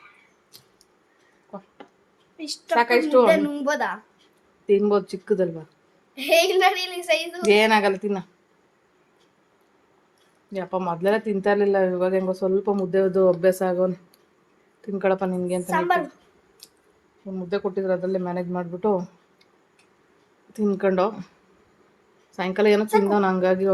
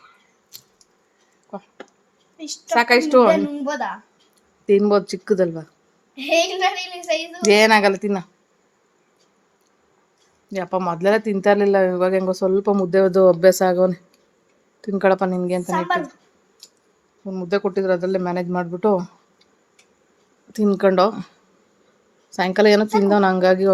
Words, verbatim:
ಸಾಕಾಯ್ತು ತಿನ್ಬೋದು, ಚಿಕ್ಕದಲ್ವಾ, ಏನಾಗಲ್ಲ ತಿನ್ನ. ಯಪ್ಪ ಮೊದ್ಲೆಲ್ಲ ತಿಂತಾ ಇರ್ಲಿಲ್ಲ, ಇವಾಗ ಹೆಂಗೋ ಸ್ವಲ್ಪ ಮುದ್ದೆದು ಅಭ್ಯಾಸ ಆಗೋನೆ. ತಿನ್ಕೊಳಪ್ಪ ನಿನ್ಗೆ ಅಂತ ಒಂದು ಮುದ್ದೆ ಕೊಟ್ಟಿದ್ರು, ಅದರಲ್ಲೇ ಮ್ಯಾನೇಜ್ ಮಾಡಿಬಿಟ್ಟು ತಿನ್ಕೊಂಡು ಸಾಯಂಕಾಲ ಏನೋ ತಿಂದವನು, ಹಂಗಾಗಿ